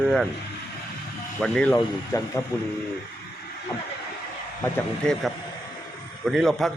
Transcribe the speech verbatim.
เพื่อนวันนี้เราอยู่จันทบุรีมาจากกรุงเทพครับวันนี้เราพัก